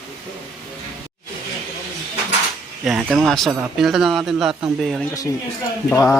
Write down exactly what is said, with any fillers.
Yan, ito mga sir. Pinalitan na natin lahat ng bearing kasi baka